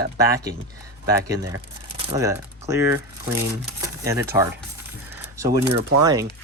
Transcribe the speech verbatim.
that backing back in there. Look at that, clear, clean, and it's hard. So when you're applying